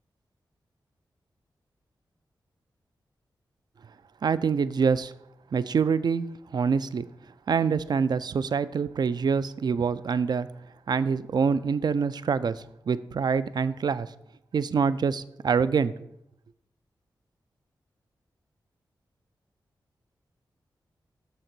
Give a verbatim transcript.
I think it's just maturity, honestly. I understand that societal pressures he was under and his own internal struggles with pride and class. He's not just arrogant.